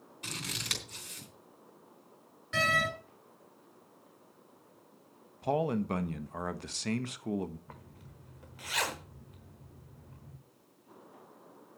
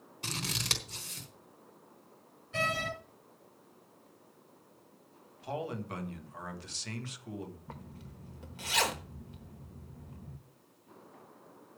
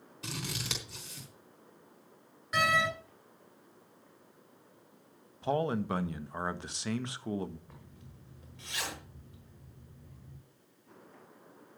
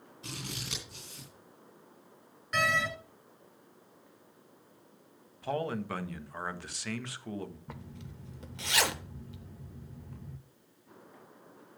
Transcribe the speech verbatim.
Paul and Bunyan are of the same school of